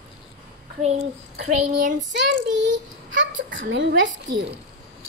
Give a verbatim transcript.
Crane, Craney and Sandy had to come and rescue.